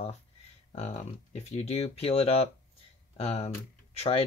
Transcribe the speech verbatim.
off. Um, if you do peel it up, um, try